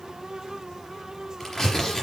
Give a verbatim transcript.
(no speech)